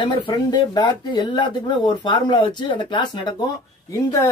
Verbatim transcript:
அதே மாதிரி front back எல்லாத்துக்குமே ஒரு ஃபார்முலா வச்சு அந்த கிளாஸ் நடக்கும். இந்த